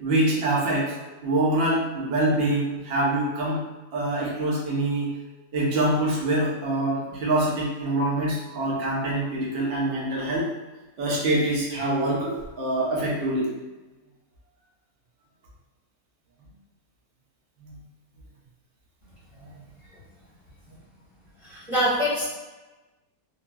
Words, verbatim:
which affects overall well-being. Have you come uh, across any examples where um, holistic environments or campaigning physical and mental health uh, status have worked uh, effectively? The effects